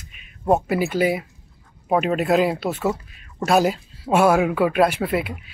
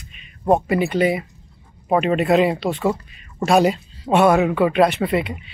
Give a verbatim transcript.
Walk पे निकले, potty worthy करें तो उसको उठा ले और उनको ट्रैश में फेंके।